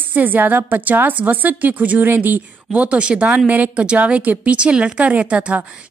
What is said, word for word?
से ज्यादा पचास वसक की खजूरें दी। वो तो शैतान मेरे कजावे के पीछे लटका रहता था,